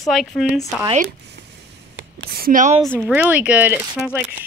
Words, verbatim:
like from inside. It smells really good. It smells like